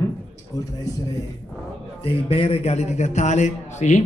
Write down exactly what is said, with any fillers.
oltre a essere dei bei regali di Natale, sì,